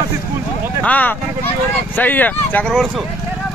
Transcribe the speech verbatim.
हाँ सही है।